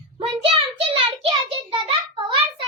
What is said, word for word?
म्हणजे आमचे लाडके अजित दादा पवार